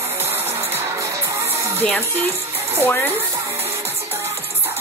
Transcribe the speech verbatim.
Dancy corn.